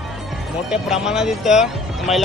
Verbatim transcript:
मोठ्या प्रमाणात इथं महिला